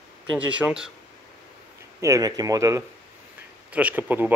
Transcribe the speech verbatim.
pięćdziesiąt. Nie wiem jaki model. Troszkę podłubany.